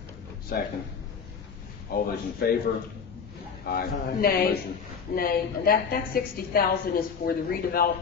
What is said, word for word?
Second. All those in favor? Aye. Nay. Motion. Nay. That, that sixty thousand is for the redevelopment